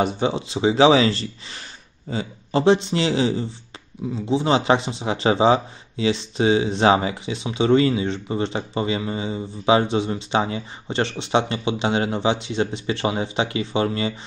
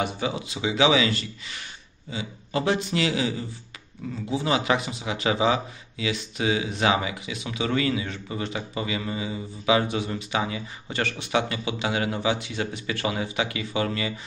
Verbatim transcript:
nazwę od suchych gałęzi. Obecnie główną atrakcją Sochaczewa jest zamek. Są to ruiny, już, że tak powiem, w bardzo złym stanie, chociaż ostatnio poddane renowacji, zabezpieczone w takiej formie,